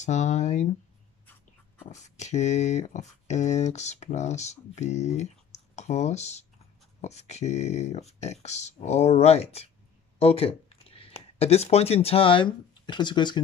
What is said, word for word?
sine of k of x plus b cos of k of x. All right. Okay. At this point in time, if you guys can